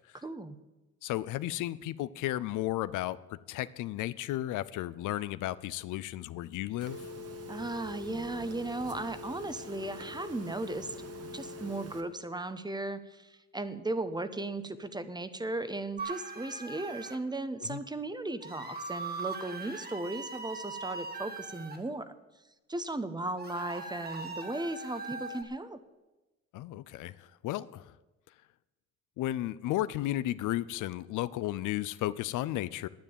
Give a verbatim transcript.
Cool. So, have you seen people care more about protecting nature after learning about these solutions where you live? Ah, yeah, you know, I honestly I have noticed just more groups around here, and they were working to protect nature in just recent years. And then some Hmm. community talks and local news stories have also started focusing more just on the wildlife and the ways how people can help. Oh, okay. Well, when more community groups and local news focus on nature,